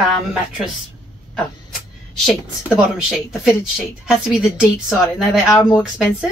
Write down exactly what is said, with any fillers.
um, mattress oh, sheets, the bottom sheet, the fitted sheet. Has to be the deep siding. Now they are more expensive.